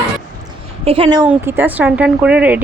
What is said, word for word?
এখানে অঙ্কিতা স্নান টান করে রেডি